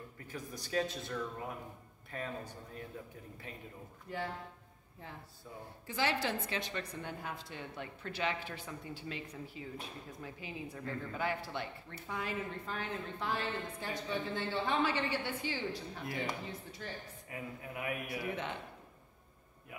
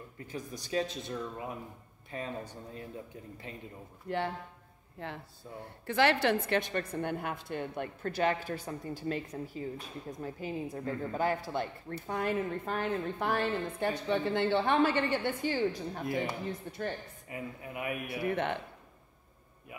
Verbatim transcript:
because the sketches are on panels and they end up getting painted over. Yeah, yeah. So because I've done sketchbooks and then have to like project or something to make them huge because my paintings are bigger, mm-hmm. but I have to like refine and refine and refine yeah. in the sketchbook and, and, and then go, how am I going to get this huge, and have yeah. to use the tricks and and I to uh, do that.